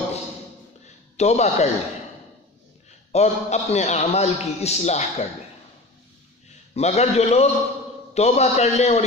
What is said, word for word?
तौबा कर ले और अपने अमाल की इस्लाह कर ले। मगर जो लोग तौबा कर लें और